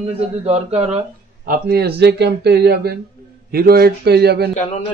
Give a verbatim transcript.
যদি দরকার হয় আপনি এসজে ক্যাম্প পেয়ে যাবেন, হিরো এইট পেয়ে যাবেন, ক্যাননের